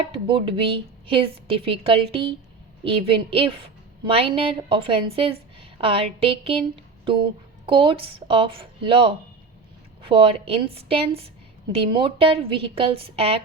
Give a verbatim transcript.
What would be his difficulty, even if minor offences are taken to courts of law? For instance, the Motor Vehicles Act